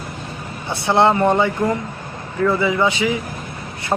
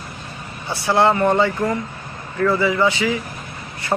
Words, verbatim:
আসসালামু আলাইকুম প্রিয় দেশবাসী।